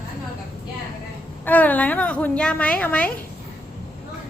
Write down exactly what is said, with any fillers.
นอนกับคุณย่าก็ได้เออหลังก็นอนกับคุณย่าไหมเอาไหม